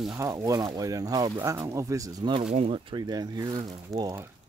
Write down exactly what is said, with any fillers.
The hot, well, not way down the hollow, but I don't know if this is another walnut tree down here or what.